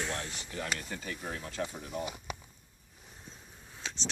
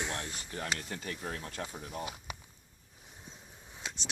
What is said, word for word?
otherwise, I mean, it didn't take very much effort at all.